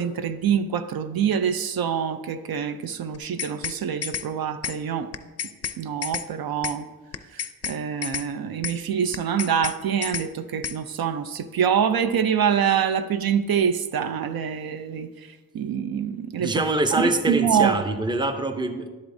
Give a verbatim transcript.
in tre D, in quattro D adesso che, che, che sono uscite, non so se le hai già provate, io no, però eh, i miei figli sono andati e hanno detto che non so, no, se piove ti arriva la, la pioggia in testa, le, le, i, le diciamo le sale esperienziali, quelle là proprio